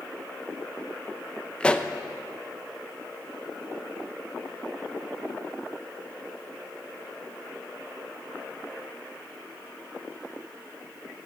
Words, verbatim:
(no speech)